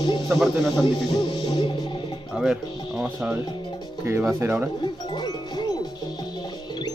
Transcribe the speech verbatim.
Esta parte no es tan difícil. A ver, vamos a ver qué va a hacer ahora.